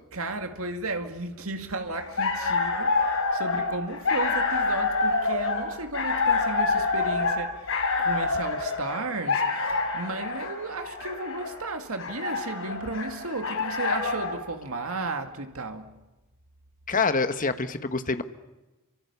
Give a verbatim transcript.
Cara, pois é, eu vim aqui falar contigo sobre como foi os episódios, porque eu não sei como é que tá sendo essa experiência com esse All Stars, mas eu acho que eu vou gostar, sabia? Achei bem promissor. O que, que você achou do formato e tal? Cara, assim, a princípio eu gostei